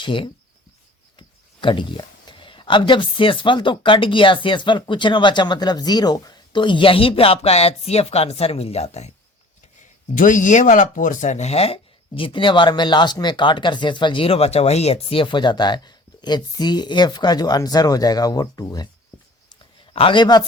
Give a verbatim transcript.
छः कट गया। अब जब शेषफल तो कट गया, शेषफल कुछ ना बचा मतलब जीरो, तो यहीं पे आपका एच सी एफ का आंसर मिल जाता है। जो ये वाला पोर्शन है, जितने बार में लास्ट में काट कर शेषफल जीरो बचा वही एच सी एफ हो जाता है। तो एच सी एफ का जो आंसर हो जाएगा वो टू है। आगे बात